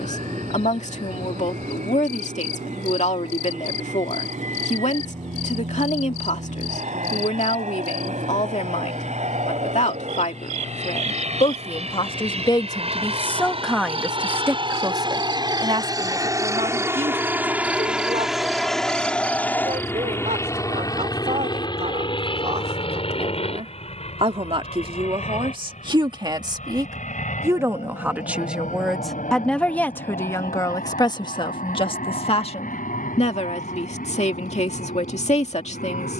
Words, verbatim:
amongst whom were both worthy statesmen who had already been there before. He went to the cunning impostors who were now weaving with all their might, but without fiber or thread. Both the impostors begged him to be so kind as to step closer and ask him if it were not a duty to very much to know how far they had gone with the cloth, thought the Emperor. I will not give you a horse. You can't speak. You don't know how to choose your words. I had never yet heard a young girl express herself in just this fashion. Never, at least, save in cases where to say such things